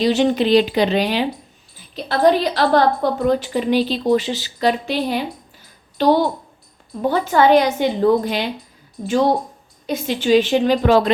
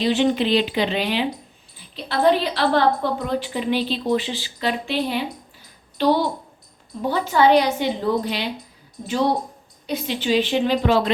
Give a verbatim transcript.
confusion create कर रहे हैं कि अगर ये अब आपको अप्रोच करने की कोशिश करते हैं तो बहुत सारे ऐसे लोग हैं जो इस सिचुएशन में प्रोग्रेस